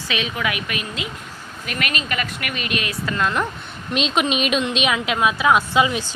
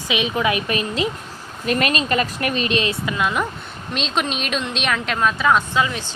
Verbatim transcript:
Sale కూడా అయిపోయింది. Remaining కలెక్షనే video ఇస్తున్నాను. మీకు నీడ్ ఉంది అంటే మాత్రం అస్సలు మిస్